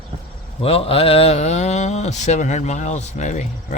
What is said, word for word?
Well, uh, seven hundred miles maybe.